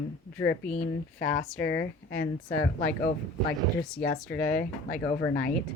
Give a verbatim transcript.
dripping faster, and so like over like just yesterday, like overnight,